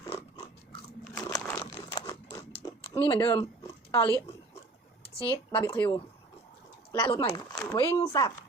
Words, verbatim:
มีเหมือนเดิมออริชีสบาร์บีคิวและรสใหม่วิ่งแซ่บ